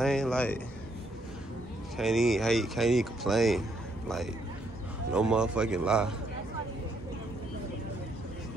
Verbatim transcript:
I ain't like, can't even, hey, can't even complain. Like, no motherfucking lie.